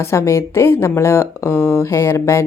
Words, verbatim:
ആ സമയത്ത് നമ്മൾ ഹെയർ ബാൻഡ്